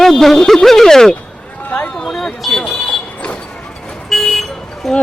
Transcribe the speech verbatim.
তাই তো মনে হচ্ছে।